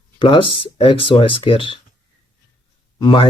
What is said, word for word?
plus x Y square